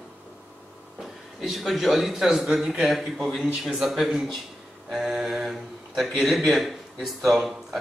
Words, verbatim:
Jeśli chodzi o litr zbiornika, jaki powinniśmy zapewnić e, takiej rybie, jest to